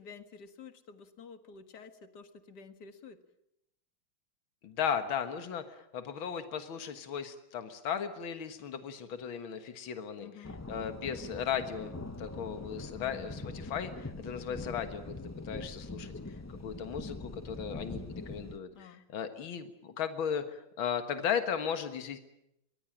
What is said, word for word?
тебя интересует, чтобы снова получать то, что тебя интересует? Да, да, нужно, э, попробовать послушать свой с там старый плейлист, ну, допустим, который именно фиксированный, Мгм. э, без радио такого в с ра в Spotify. Это называется радио, когда ты пытаешься слушать какую-то музыку, которую они рекомендуют. А. Э, и как бы, э, тогда это может действительно